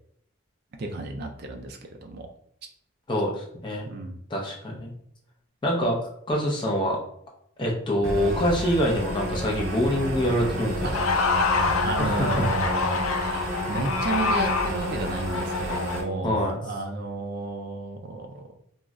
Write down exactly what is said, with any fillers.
っていう感じになってるんですけれども。そうですね。うん。確かに。なんか、カズさんは、えっと、お菓子以外にもなんか最近ボーリングやられてるみたいな。あのーめっちゃめちゃやってるわけじゃないんですけれども、はあの